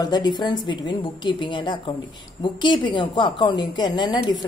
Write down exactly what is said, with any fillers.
The difference between bookkeeping and accounting. Bookkeeping and accounting enna difference